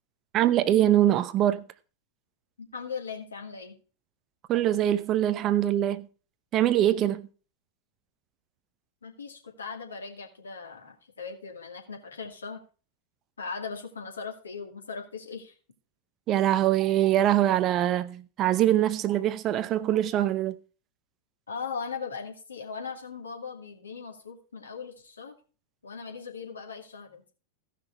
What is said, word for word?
عاملة ايه يا نونو؟ اخبارك؟ الحمد لله، انت عامله ايه؟ كله زي الفل الحمد لله. تعملي ايه كده؟ مفيش، كنت قاعده براجع كده حساباتي بما ان احنا في اخر الشهر. فقاعده بشوف انا صرفت ايه وما صرفتش ايه. يا لهوي، يا لهوي على تعذيب النفس اللي بيحصل اخر كل شهر ده. اه، انا ببقى نفسي، هو انا عشان بابا بيديني مصروف من اول الشهر وانا ماليش غيره بقى باقي الشهر ده.